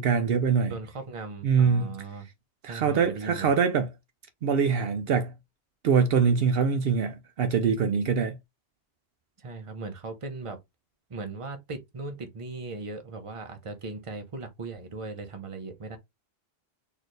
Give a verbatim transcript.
การเยอะไปหน่อย โดนครอบงอืำ อ๋อ ม ถใ้าเขาได้ ช่ ๆ เป็นถ้าเขยิ่งแบาบ ได้แบบบริหารจากตัวตนจริง ๆ เขาจริง ๆ อะ อาจจะดีกว่านี้ก็ได้ ใช่ครับ เหมือนเขาเป็นแบบ เหมือนว่าติดนู่นติดนี่เยอะ แบบว่าอาจจะเกรงใจผู้หลักผู้ใหญ่ด้วย เลยทำอะไรเยอะไม่ได้